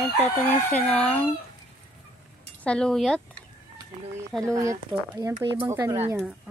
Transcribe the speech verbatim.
Nagtatanim siya ng saluyot. Saluyot, saluyot po. Ayan po ibang tanim niya.